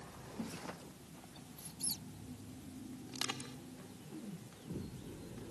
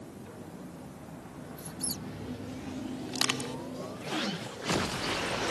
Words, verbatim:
(no speech)